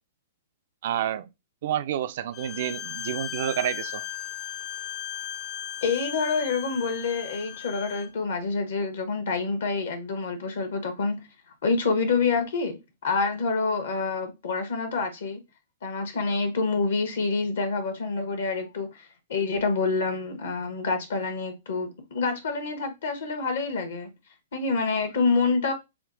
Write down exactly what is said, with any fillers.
আর তোমার কি অবস্থা এখন? তুমি যে জীবন কিভাবে কাটাইতেছো? এই ধরো এরকম বললে, এই ছোটখাটো একটু মাঝে সাঝে যখন টাইম পাই একদম অল্প স্বল্প, তখন ওই ছবি টবি আঁকি। আর ধরো আহ পড়াশোনা তো আছেই, তার মাঝখানে একটু মুভি সিরিজ দেখা পছন্দ করি। আর একটু এই যেটা বললাম, আম, গাছপালা নিয়ে একটু গাছপালা নিয়ে থাকতে আসলে ভালোই লাগে নাকি, মানে একটু মনটা